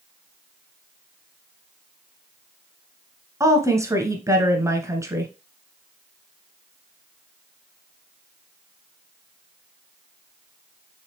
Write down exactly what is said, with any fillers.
All things for eat better in my country.